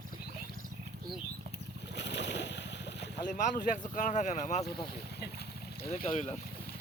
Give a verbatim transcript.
খালি মানুষ একশো কানা থাকে না, মাছও থাকে। এদের কাউলাম